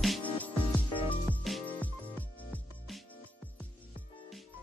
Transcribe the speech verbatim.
(no speech)